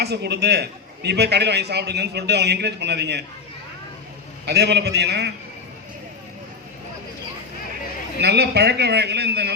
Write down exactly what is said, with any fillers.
காசு கொடுத்து நீ போய் கடையில் வாங்கி சாப்பிடுங்கன்னு சொல்லிட்டு அவங்க என்கரேஜ் பண்ணாதீங்க. அதே போல் பார்த்தீங்கன்னா நல்ல பழக்க வழக்கங்களை இந்த